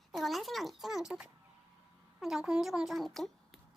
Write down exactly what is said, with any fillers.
이거는 승현이. 승현이 핑크. 완전 공주공주한 느낌?